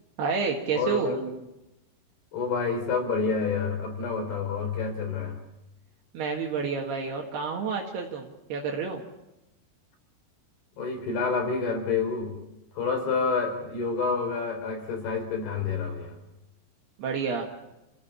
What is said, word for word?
हाय, कैसे और हो? सर। ओ भाई सब बढ़िया है यार, अपना बताओ और क्या चल रहा है। मैं भी बढ़िया भाई। और कहाँ हो आजकल? तुम क्या कर रहे हो? वही फिलहाल अभी घर पे हूँ। थोड़ा सा योगा वोगा एक्सरसाइज पे ध्यान दे रहा हूँ यार। बढ़िया।